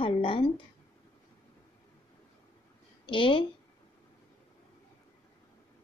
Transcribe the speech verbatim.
length A